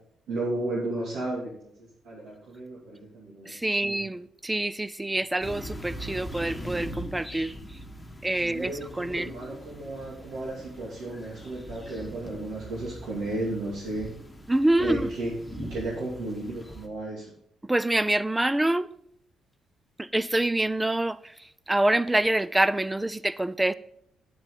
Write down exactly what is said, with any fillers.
lo vuelve uno sable. Entonces, hablar con él me parece también una chimba. Sí, sí, sí, sí, es algo súper chido poder, poder compartir eh, Sí, eso oye, con tu él. hermano, ¿cómo va, cómo va la situación? Me has comentado que habían pasado algunas cosas con él, no sé, eh, Ujú. que, que haya concluido, ¿cómo va eso? Pues mira, mi hermano está viviendo ahora en Playa del Carmen, no sé si te conté.